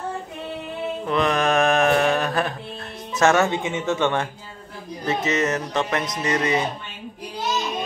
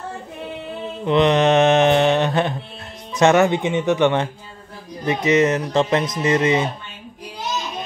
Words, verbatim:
Wah, Sarah bikin itu loh, Mah. Bikin topeng sendiri.